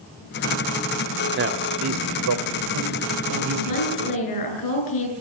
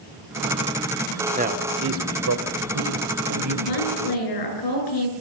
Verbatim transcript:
Yeah, easily, proper. Months later, a call came